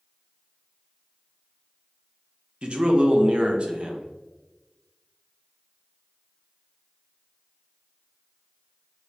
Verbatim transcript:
She drew a little nearer to him.